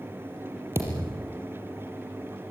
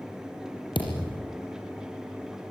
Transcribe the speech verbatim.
(no speech)